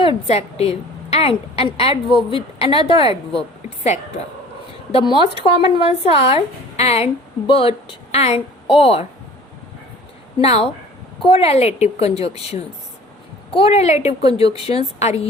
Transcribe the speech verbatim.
adjective, and an adverb with another adverb, et cetera. The most common ones are and, but, and, or. Now, correlative conjunctions. Correlative conjunctions are